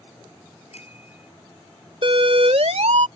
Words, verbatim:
(no speech)